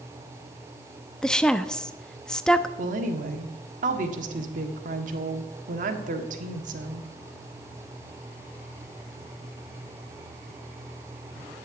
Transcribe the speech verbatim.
The shafts stuck. Well, anyway, I'll be just as big, cried Joel, when I'm thirteen, son.